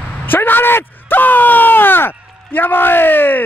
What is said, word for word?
Schön, Alex! Tor! Jawohl!